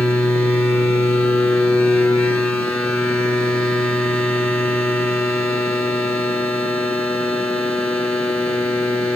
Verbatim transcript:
(no speech)